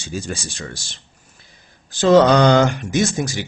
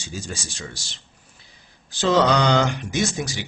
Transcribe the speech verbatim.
series resistors. So uh, these things require